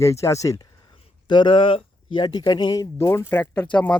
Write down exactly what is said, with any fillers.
घ्यायची असेल तर या ठिकाणी दोन ट्रॅक्टरच्या माप